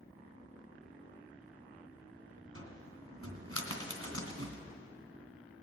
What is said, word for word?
(no speech)